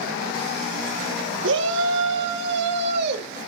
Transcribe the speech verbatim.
(no speech)